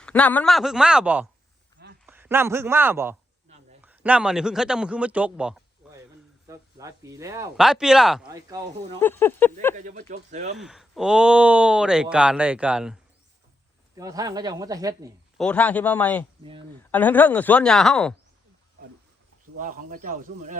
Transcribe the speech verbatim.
น้ำมันมาพึ่งมาบ่น้ำพึ่งมาบ่น้ำมันนี่พึ่งเขาจะมึงคือมาจกบ่หลายปีแล้วหลายปีละหลายเก่าเนาะได้ก็จะมาจกเสริมโอ้ได้การได้การเจ้าทางก็จะหัวตะเฮ็ดนี่โอ้ทางที่มาใหม่อันนั้นเรื่องสวนยาเฮาสวนของกระเจ้าซุ่มเอ